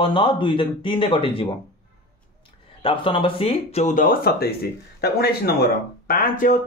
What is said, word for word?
नौ दुई तीन कटिज option number C चौदह और सतैश उन्नीस नंबर पांच